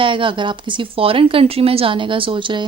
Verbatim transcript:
जाएगा। अगर आप किसी फॉरेन कंट्री में जाने का सोच रहे हैं